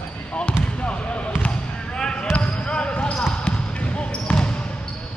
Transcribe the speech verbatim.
好，